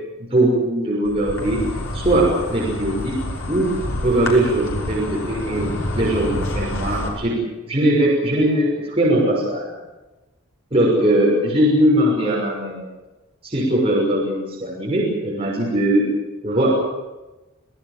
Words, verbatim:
Donc, de regarder soit des vidéos ou regarder des choses, des gens qui font. Je n'ai vraiment pas ça. Donc, euh, j'ai demandé à ma mère s'il pouvait regarder un dessin animé. Elle m'a dit de voir.